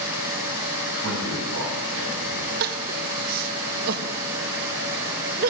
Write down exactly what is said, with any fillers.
Twenty-four.